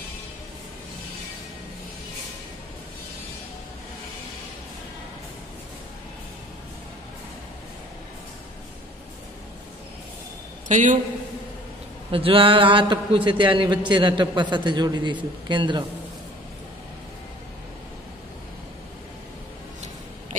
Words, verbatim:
થયું? જો આ ટપકું છે ત્યાંની વચ્ચેના ટપકા સાથે જોડી દઈશું કેન્દ્ર.